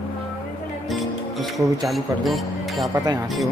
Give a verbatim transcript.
इसको भी चालू कर दो, क्या पता यहाँ से हो।